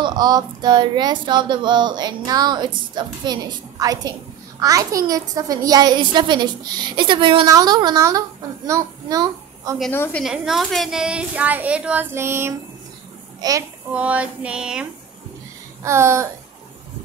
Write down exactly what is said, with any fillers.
of the rest of the world, and now it's the finished. I think. I think it's the finish. Yeah, it's the finish. It's the finish. Ronaldo. Ronaldo. No. No. Okay. No finish. No finish. I. It was lame. It was lame. Uh.